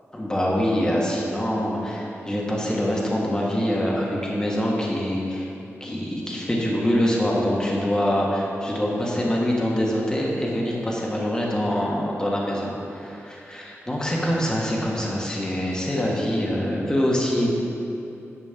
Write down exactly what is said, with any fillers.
Bah oui, heu, sinon je vais passer le restant de ma vie, heu, avec une maison qui qui qui fait du bruit le soir. Donc je dois je dois passer ma nuit dans des hôtels et venir passer ma journée dans dans la maison. Donc c'est comme ça, c'est comme ça, c'est c'est la vie, heu, eux aussi